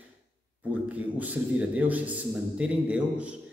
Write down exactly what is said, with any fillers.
Porque o servir a Deus, se manter em Deus,